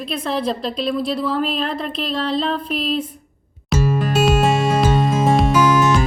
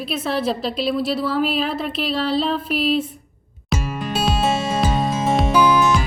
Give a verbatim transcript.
के साथ जब तक के लिए मुझे दुआ में याद रखिएगा। अल्लाह हाफिज़।